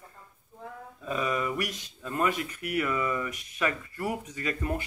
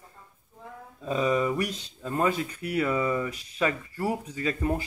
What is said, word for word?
euh, Oui, moi j'écris euh, chaque jour, plus exactement